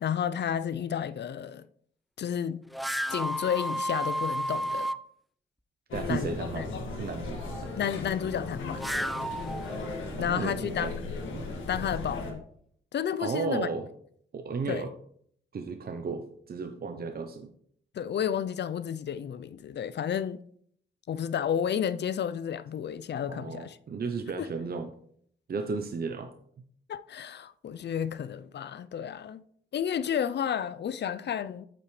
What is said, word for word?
然后他是遇到一个就是颈椎以下都不能动的。对，是谁瘫痪？是男主。男男主角瘫痪，然后他去当当他的保姆，就那部戏真的蛮。我应该有就是看过，只是忘记叫什么。对，我也忘记叫我自己的英文名字。对，反正我不知道，我唯一能接受的就这两部而已，其他都看不下去。你就是比较喜欢这种比较真实一点的吗？我觉得可能吧，对啊。音乐剧的话，我喜欢看